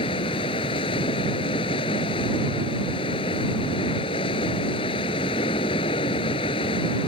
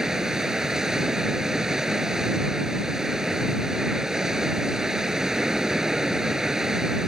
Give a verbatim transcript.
(no speech)